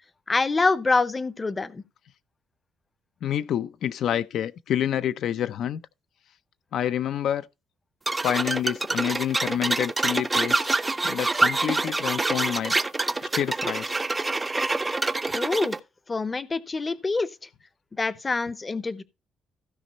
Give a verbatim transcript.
I love browsing through them. Me too, it's like a culinary treasure hunt. I remember finding this amazing fermented chili paste that completely transformed my stir fries. Oh, fermented chili paste. That sounds integral.